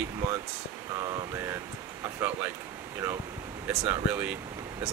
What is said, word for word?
eight months, um, and I felt like, you know, it's not really